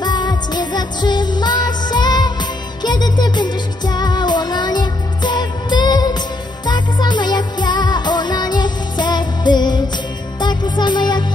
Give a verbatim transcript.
spać, nie zatrzyma się, kiedy ty będziesz chciał. Ona nie chce być taka sama jak ja, ona nie chce być taka sama jak ja.